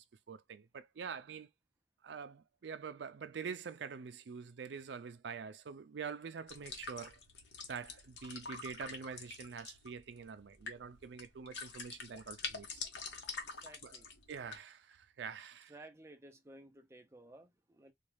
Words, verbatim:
before thing. But yeah, I mean, um, yeah, but, but but there is some kind of misuse. There is always bias, so we always have to make sure that the the data minimization has to be a thing in our mind. We are not giving it too much information than it also needs. But Exactly. yeah, yeah, Exactly, it is going to take over.